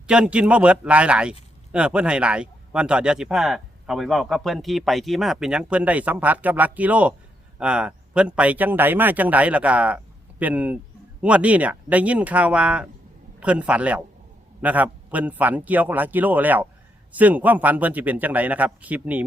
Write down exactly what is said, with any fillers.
จนกินบ่เบิดหลายๆเออเพิ่นให้หลายวันถอดเดี๋ยวสิพาเขาไปเว้ากับเพิ่นที่ไปที่มาเป็นหยังเพิ่นได้สัมผัสกับหลักกิโลอ่าเพิ่นไปจังไดมาจังไดแล้วก็เป็นงวดนี้เนี่ยได้ยินข่าวว่าเพิ่นฝันแล้วนะครับเพิ่นฝันเกี่ยวกับหลักกิโลแล้วซึ่งความฝันเพิ่นสิเป็นจังไดนะครับคลิปนี้